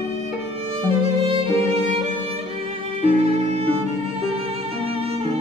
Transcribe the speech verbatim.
(no speech)